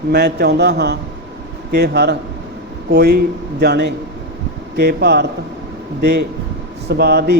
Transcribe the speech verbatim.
ਮੈਂ ਚਾਹੁੰਦਾ ਹਾਂ ਕਿ ਹਰ ਕੋਈ ਜਾਣੇ ਕਿ ਭਾਰਤ ਦੇ ਸਵਾਦ ਹੀ